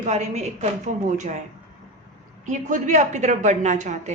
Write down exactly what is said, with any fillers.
बारे में एक कंफर्म हो जाए। ये खुद भी आपकी तरफ बढ़ना चाहते हैं।